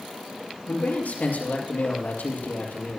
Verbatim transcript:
Un gran expenso l'actoneo, la activity actoneo.